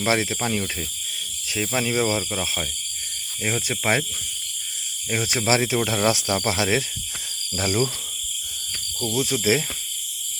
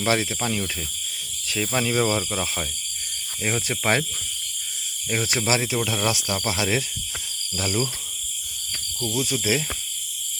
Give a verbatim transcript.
বাড়িতে পানি ওঠে সেই পানি ব্যবহার করা হয়। এ হচ্ছে পাইপ, এ হচ্ছে বাড়িতে ওঠার রাস্তা, পাহাড়ের ঢালু, খুব উঁচুতে।